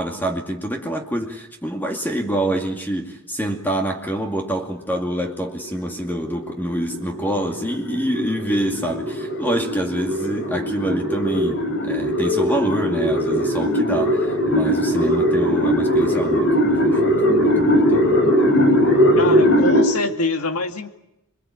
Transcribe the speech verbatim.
sabe? Tem toda aquela coisa. Tipo, não vai ser igual a gente sentar na cama, botar o computador, o laptop em cima, assim, do, do- no, no colo, assim, e, e ver, sabe? Lógico que às vezes aquilo ali também é, tem seu valor, né? Às vezes é só o que dá. Mas o cinema tem um- é uma experiência única, muito, muito, muito bom também. Cara, com certeza, mas